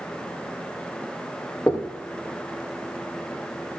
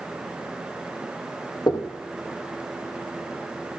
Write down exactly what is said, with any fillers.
(no speech)